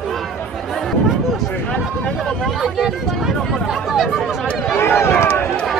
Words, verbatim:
Gracias.